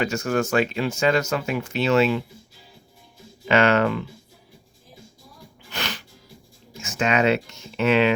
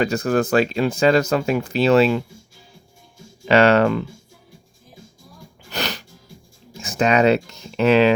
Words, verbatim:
just because it's like, instead of something feeling um, static and